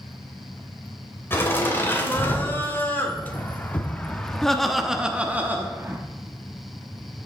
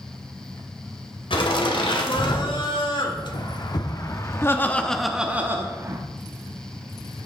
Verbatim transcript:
Ha ha ha ha!